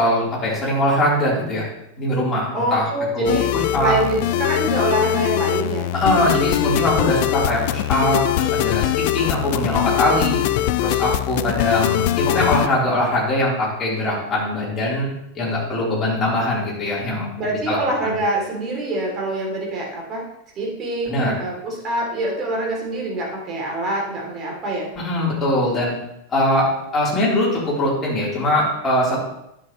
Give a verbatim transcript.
Kalau, apa ya, sering olahraga gitu ya, di rumah, entah Oh, itu jadi push up. selain itu Kakak juga olahraga yang lain ya? Heeh, jadi sebelumnya aku udah suka kayak push up, terus ada skipping, aku punya lompat tali, terus aku kadang ya pokoknya olahraga-olahraga yang pakai gerakan badan yang nggak perlu beban tambahan gitu ya, yang aku Berarti bisa lakukan. olahraga sendiri ya, kalau yang tadi kayak apa, skipping, eee, Bener. push up, ya itu olahraga sendiri, nggak pakai alat, nggak pakai apa ya? Mhm, betul dan, eee eee, sebenarnya dulu cukup rutin ya, cuma, eee, set